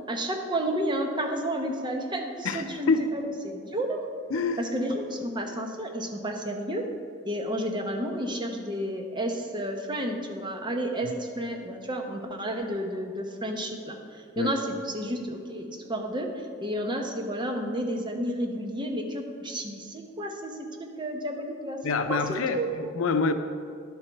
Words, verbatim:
À chaque coin de rue, il y a un Tarzan avec sa canne qui saute, je ne sais pas où, c'est violent. Parce que les gens ne sont pas sincères, ils sont pas sérieux. Et en généralement, ils cherchent des S-friends, tu vois. Allez, S-friends, tu vois, on parlait de, de, de friendship là. Il y en a, c'est juste, ok, histoire d'eux. Et il y en a, c'est voilà, on est des amis réguliers, mais que je dis, c'est quoi ces, ces trucs euh, diaboliques là? Mais, mais après, moi, moi,